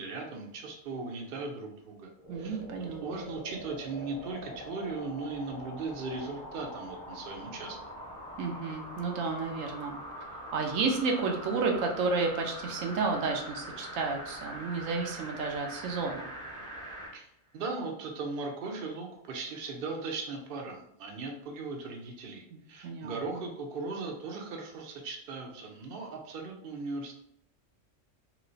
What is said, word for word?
рядом часто угнетают друг друга. М, Тут поняла. важно учитывать не только теорию, но и наблюдать за результатом вот на своем участке. Мгм. Ну да, наверно. А есть ли культуры, которые почти всегда удачно сочетаются, ну, независимо даже от сезона? Да, вот это морковь и лук почти всегда удачная пара. Они отпугивают вредителей. М, Горох Понятно. и кукуруза тоже хорошо сочетаются, но абсолютно универсальны.